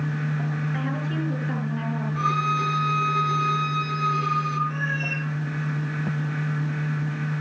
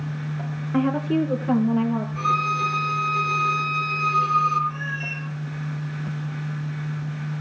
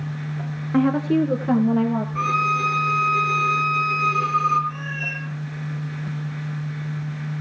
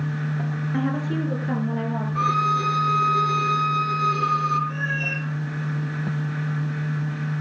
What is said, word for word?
I have a few who come when I work.